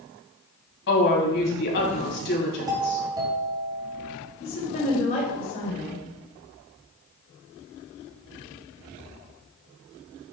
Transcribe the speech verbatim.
Oh, I will use the utmost diligence.